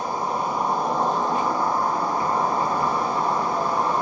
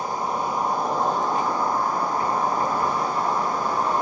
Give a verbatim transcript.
(no speech)